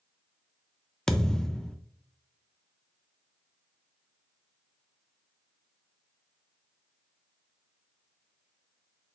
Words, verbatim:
(no speech)